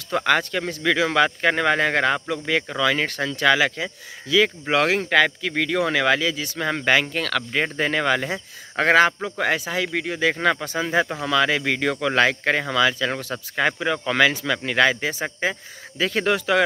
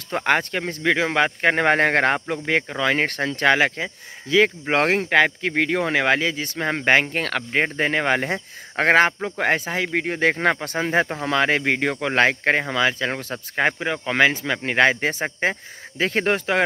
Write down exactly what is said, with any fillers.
तो आज के हम इस वीडियो में बात करने वाले हैं, अगर आप लोग भी एक रॉयनेट संचालक हैं, ये एक ब्लॉगिंग टाइप की वीडियो होने वाली है जिसमें हम बैंकिंग अपडेट देने वाले हैं। अगर आप लोग को ऐसा ही वीडियो देखना पसंद है तो हमारे वीडियो को लाइक करें, हमारे चैनल को सब्सक्राइब करें और कमेंट्स में अपनी राय दे सकते हैं। देखिए दोस्तों, अगर